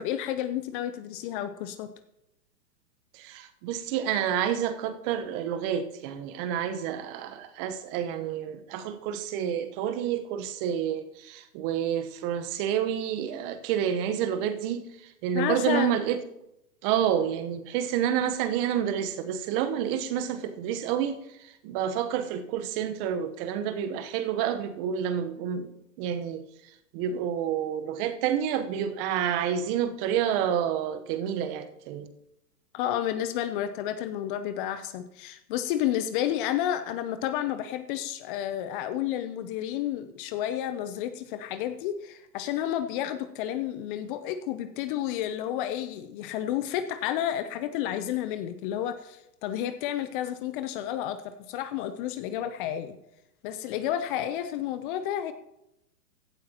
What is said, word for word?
طب ايه الحاجة اللي انت ناوية تدرسيها او الكورسات؟ بُصّي، أنا عايزة أكتّر لغات، يعني أنا عايزة أس يعني آخُد كورس إيطالي، كورس وفرنساوي كده، يعني عايزة اللغات دي، لإن برضه لو ما عسل. لقيت آه، يعني بحيث إن أنا مثلًا إيه، أنا مُدرِّسة، بس لو ما لقيتش مثلًا في التدريس أوي، بافكّر في الcall center والكلام ده بيبقى حلو بقى، بيبقوا لمّا بيبقوا م يعني بيبقوا لغات تانية، بيبقى عايزينه بطريقة جميلة يعني كمان. اه اه بالنسبة للمرتبات الموضوع بيبقى احسن. بصي بالنسبة لي انا انا ما- طبعا ما بحبش آه، اقول للمديرين شوية نظرتي في الحاجات دي، عشان هما بياخدوا الكلام من بقك وبيبتدوا ي- اللي هو ايه يخلوه فت على الحاجات اللي عايزينها منك، اللي هو طب هي بتعمل كذا فممكن اشغلها اكتر. بصراحة ما قلتلوش الاجابة الحقيقية، بس الاجابة الحقيقية في الموضوع ده